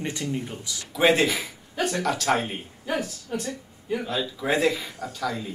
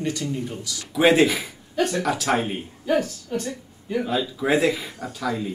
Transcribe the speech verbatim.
knitting needles. Gweddill a teulu. Yes, that's it. Yeah. Right, gweddill a teulu.